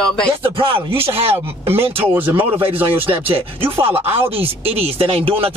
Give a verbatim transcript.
Um, That's the problem. You should have mentors and motivators on your Snapchat. You follow all these idiots that ain't doing nothing